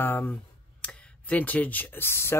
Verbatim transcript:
um, vintage seven